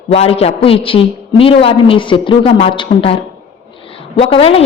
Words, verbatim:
వారికి అప్పు ఇచ్చి మీరు వారిని మీ శత్రువుగా మార్చుకుంటారు. ఒకవేళ